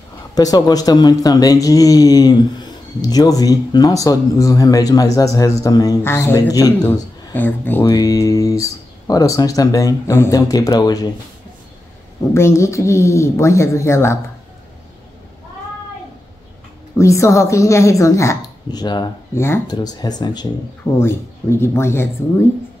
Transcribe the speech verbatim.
O pessoal gosta muito também de, de ouvir, não só os remédios, mas as rezas também, os benditos, também. Os orações também. Eu é. não tenho o que para hoje? O bendito de Bom Jesus da Lapa. O de São Roque a gente já rezou já. Já? Já? Trouxe recente aí. Foi. O de Bom Jesus